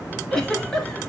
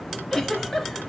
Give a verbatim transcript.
(no speech)